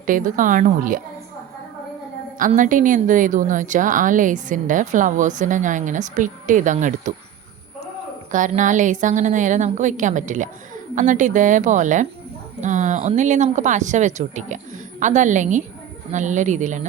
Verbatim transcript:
ചെയ്ത് കാണൂല. എന്നിട്ട് ഇനി എന്ത് ചെയ്തു എന്ന് വെച്ചാൽ ആ ലേസിൻ്റെ ഫ്ലവേഴ്സിനെ ഞാൻ ഇങ്ങനെ സ്പ്ലിറ്റ് ചെയ്ത് അങ്ങ് എടുത്തു. കാരണം ആ ലേസ് അങ്ങനെ നേരെ നമുക്ക് വെക്കാൻ പറ്റില്ല. എന്നിട്ട് ഇതേപോലെ ഒന്നില്ലെങ്കിൽ നമുക്ക് പശ വെച്ച് ഒട്ടിക്കാം, അതല്ലെങ്കിൽ നല്ല രീതിയിൽ തന്നെ